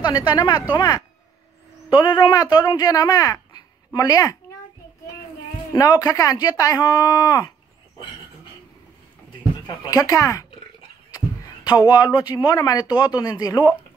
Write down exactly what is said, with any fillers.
ตอนนี้ตาน้ำมาตัวมาตัวเรื่องมาตัวตรงเจ้าน้ำมาหมดเลยโนขาขาเจ้าตายฮอขาขาถาวรลูกจิโม่น่ะมาในตัวตัวนึงสิลูก